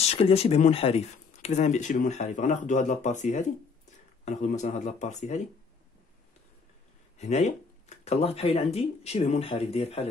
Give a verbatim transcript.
الشكل ديال شبه منحرف. كيفاش غنبيع شبه منحرف؟ غناخذوا هاد لابارتي هادي، غناخذوا مثلا هاد لابارتي هادي هنايا، كنلاحظ بحال عندي شبه منحرف داير بحال